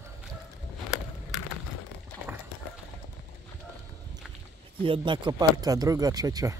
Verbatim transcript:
Jedna koparka, druga, trzecia.